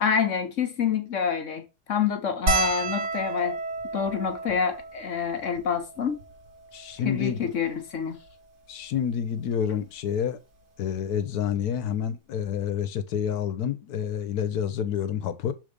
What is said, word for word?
Aynen, kesinlikle öyle. Tam da, do- eee, noktaya bas- doğru noktaya eee, el bastın. Şimdi Tebrik ediyorum seni. şimdi gidiyorum şeye e, eczaneye hemen e, reçeteyi aldım. E, ilacı hazırlıyorum hapı.